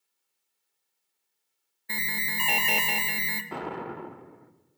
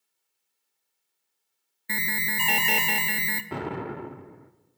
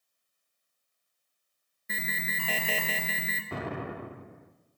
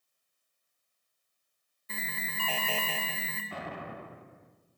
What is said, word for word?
(no speech)